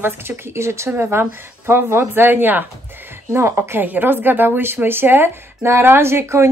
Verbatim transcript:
Was kciuki i życzymy Wam powodzenia. No okej, okay, rozgadałyśmy się. Na razie kończymy.